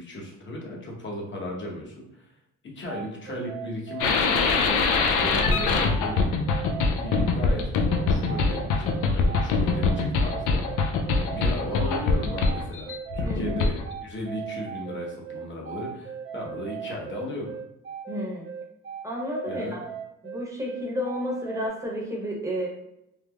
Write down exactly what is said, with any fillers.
içiyorsun tabii de çok fazla para harcamıyorsun. iki aylık, üç aylık birikim gayet bir araba alabiliyorum ben mesela. Türkiye'de yüz elli iki yüz bin liraya satılan arabaları ben burada iki ayda alıyorum. Hmm. Anladım yani. Ya. Bu şekilde olması biraz tabii ki bir e,